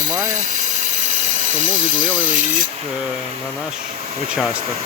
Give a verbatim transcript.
Немає, тому відлили їх на наш участок.